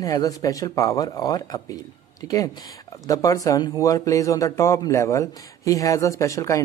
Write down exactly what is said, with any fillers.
Has a special power और appeal. ठीक है. The person who are place on the top level he has a special kind